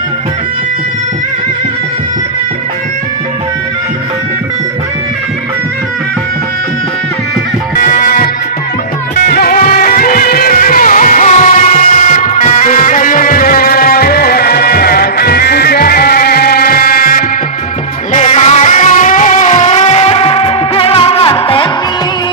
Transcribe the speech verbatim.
(no speech)